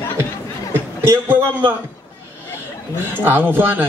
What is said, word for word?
Yekwe wama. Amufana.